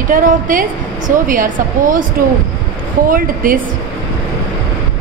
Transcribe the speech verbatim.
of this, so we are supposed to hold this